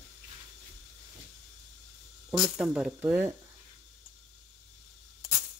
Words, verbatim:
உளுத்தம்பருப்பு,